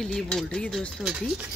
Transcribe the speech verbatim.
लिए बोल रही है दोस्तों अभी